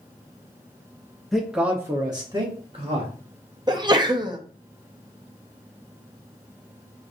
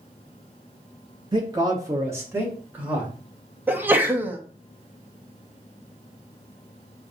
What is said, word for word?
Thank God for us. Thank God.